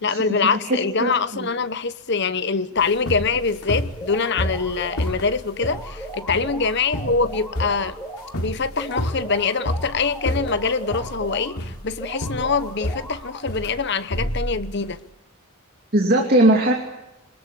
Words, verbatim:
لا، بل بالعكس، الجامعة أصلا أنا بحس يعني التعليم الجامعي بالذات دونا عن ال- المدارس وكده. التعليم الجامعي هو بيبقى بيفتح مخ البني آدم أكتر، أيا كان مجال الدراسة هو إيه. بس بحس إن هو بيفتح مخ البني آدم عن حاجات تانية جديدة. بالظبط، هي مرحله